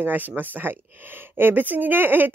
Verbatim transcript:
お願いします。はい。えー、別にね、えー